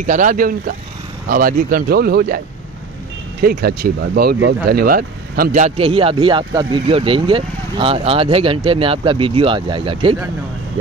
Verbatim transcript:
करा दे, उनका आबादी कंट्रोल हो जाए। ठीक है, अच्छी बात, बहुत बहुत धन्यवाद। हम जाते ही अभी आपका वीडियो देंगे, आधे घंटे में आपका वीडियो आ जाएगा। ठीक है।